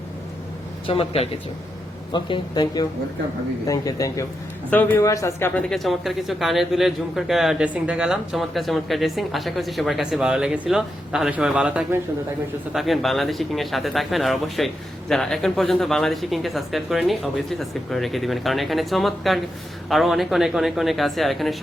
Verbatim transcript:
চমৎকার কিছু। ওকে, thank you, thank you thank you so viewers, আজকে আপনাদেরকে চমৎকার কিছু কানের দুলের ঝুমকার ড্রেসিং দেখালাম। চমৎকার চমৎকার ড্রেসিং, আশা করছি সবার কাছে ভালো লেগেছিল। তাহলে সবাই ভালো থাকবেন, সুন্দর থাকবেন, সুস্থ থাকবেন, বাংলাদেশি কিং এর সাথে থাকবেন। আর অবশ্যই যারা এখন পর্যন্ত বাংলাদেশি কিংকে সাবস্ক্রাইব করেননি, অবশ্যই সাবস্ক্রাইব করে রেখে দিবেন, কারণ এখানে চমৎকার আরো অনেক অনেক অনেক অনেক আছে। আর এখানে